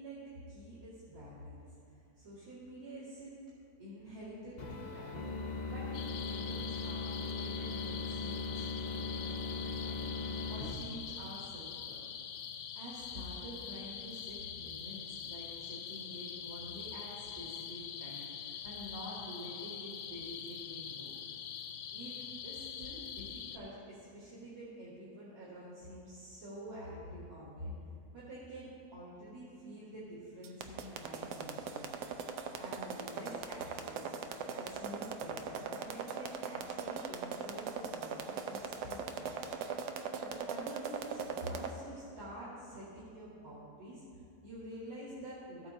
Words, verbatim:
Like the key is balance. Social media isn't inherited, but or seems ourselves. I've started trying to set limits, like checking it only at specific time and not letting it dedicate me more. It is still difficult, especially when everyone around seems so active online, but I can already feel the difference in my life. I'm less anxious, sleep better, and I can actually enjoy the moment. The problem is once you start setting your boundaries, you realize that